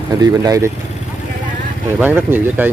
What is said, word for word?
Đi bên đây đi. Này bán rất nhiều trái cây.